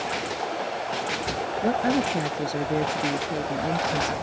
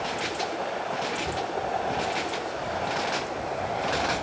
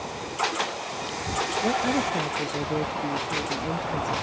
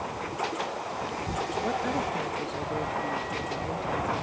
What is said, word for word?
What other factors are there to be taken into consideration?